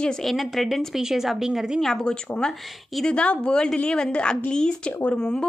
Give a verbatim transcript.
என்ன thread and species அப்படிங்கிறது ஞாபகம் வச்சுக்கோங்க. இதுதான் வேர்ல்டுலேயே வந்து அட்லீஸ்ட் ஒரு ரொம்ப